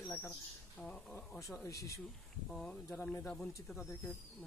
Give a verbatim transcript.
এলাকার শিশু যারা মেধা বঞ্চিত তাদেরকে